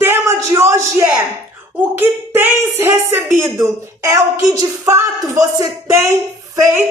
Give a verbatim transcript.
tema de hoje é: o que tens recebido é o que de fato você tem feito?